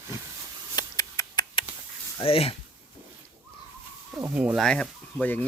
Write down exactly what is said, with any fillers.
ไอ้โอ้โหร้ายครับบ่อย่าง